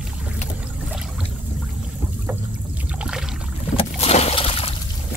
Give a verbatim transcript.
(no speech)